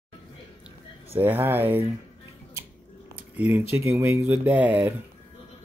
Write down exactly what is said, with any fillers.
Say hi. Eating chicken wings with Dad.